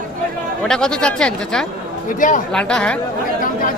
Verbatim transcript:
ওটা কত চাচ্ছেন চাচা? এটা লালটা হ্যাঁ